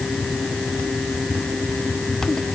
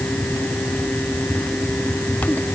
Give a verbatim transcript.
(no speech)